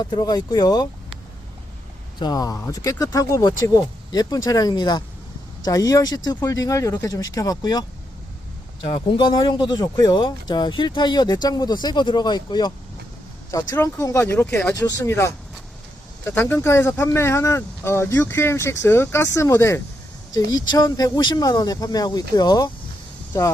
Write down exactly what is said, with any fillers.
들어가 있고요. 자, 아주 깨끗하고 멋지고 예쁜 차량입니다. 자, 이 열 시트 폴딩을 이렇게 좀 시켜봤고요. 자, 공간 활용도도 좋고요. 자, 휠 타이어 내장모도 새거 들어가 있고요. 자, 트렁크 공간 이렇게 아주 좋습니다. 자, 당근카에서 판매하는 어, 뉴 큐엠 식스 가스 모델 이천백오십만 원에 판매하고 있고요.